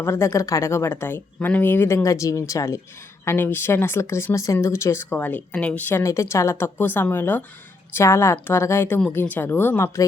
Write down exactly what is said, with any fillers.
ఎవరి దగ్గర కడగబడతాయి, మనం ఏ విధంగా జీవించాలి అనే విషయాన్ని, అసలు క్రిస్మస్ ఎందుకు చేసుకోవాలి అనే విషయాన్ని అయితే చాలా తక్కువ సమయంలో చాలా త్వరగా అయితే ముగించారు. మా ప్రే